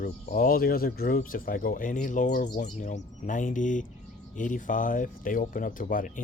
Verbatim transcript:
group. All the other groups, if I go any lower, one, you know, ninety, eighty-five, they open up to about an inch.